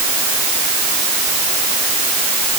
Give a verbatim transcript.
(no speech)